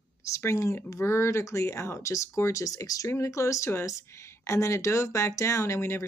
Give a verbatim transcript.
springing vertically out, just gorgeous, extremely close to us. And then it dove back down and we never